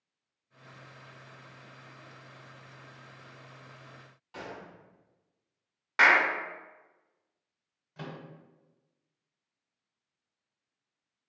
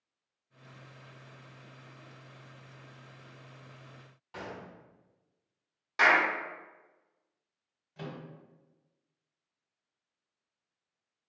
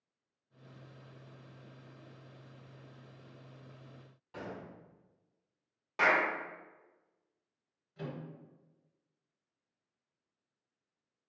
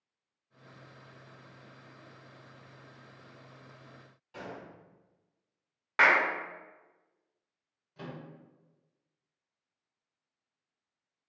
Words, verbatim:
(no speech)